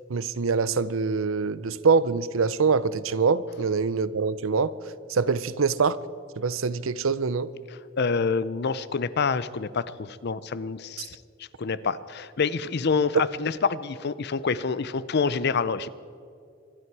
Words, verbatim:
Je me suis mis à la salle de de sport, de musculation à côté de chez moi. Il y en a une pas loin de chez moi, qui s'appelle Fitness Park. Je sais pas si ça dit quelque chose le nom? Euh, non, je connais pas, je connais pas trop. Non, ça me, je connais pas. Mais ils, ils ont, à Fitness Park, ils font, ils font quoi? Ils font, ils font tout en général, hein.